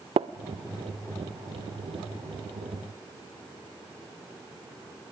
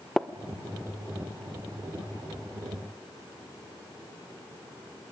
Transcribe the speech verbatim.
(no speech)